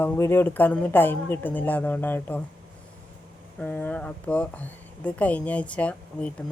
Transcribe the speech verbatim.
Long video എടുക്കാനൊന്നും time കിട്ടുന്നില്ല, അതുകൊണ്ടാണ് കേട്ടോ. അപ്പോൾ ഇത് കഴിഞ്ഞ ആഴ്ച വീട്ടിൽ നിന്ന്